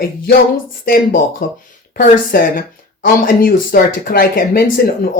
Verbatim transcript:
a young Steenbok person om een nieuwe start te krijgen. En mensen in